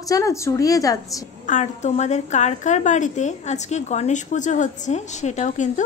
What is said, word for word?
যেন জুড়িয়ে যাচ্ছে। আর তোমাদের কার কার বাড়িতে আজকে গণেশ পুজো হচ্ছে সেটাও কিন্তু